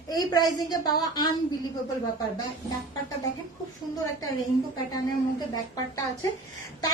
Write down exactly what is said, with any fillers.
এই প্রাইসিংয়ে পাওয়া আনবিলিভেবল ব্যাপার। ব্যাক পার্টটা দেখেন, খুব সুন্দর একটা রেইনবো প্যাটার্নের মধ্যে ব্যাক পার্টটা আছে।